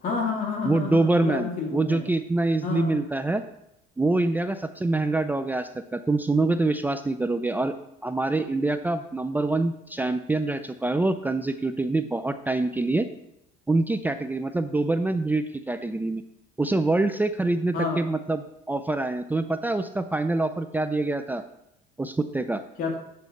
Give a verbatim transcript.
हाँ हाँ हाँ हाँ वो हाँ हाँ, डोबरमैन, देखी वो जो मैंने। कि इतना इजिली हाँ मिलता है, वो इंडिया का सबसे महंगा डॉग है आज तक का। तुम सुनोगे तो विश्वास नहीं करोगे। और हमारे इंडिया का नंबर वन चैंपियन रह चुका है वो कंजिक्यूटिवली बहुत टाइम के लिए, उनकी कैटेगरी मतलब डोबरमैन ब्रीड की कैटेगरी में। उसे वर्ल्ड से खरीदने तक के हाँ। मतलब ऑफर आए हैं। तुम्हें पता है उसका फाइनल ऑफर क्या दिया गया था उस कुत्ते का? क्या?